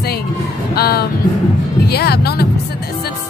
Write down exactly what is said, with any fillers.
amazing. Um, yeah, I've known him since, since